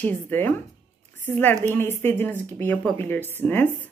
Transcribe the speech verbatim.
çizdim. Sizler de yine istediğiniz gibi yapabilirsiniz.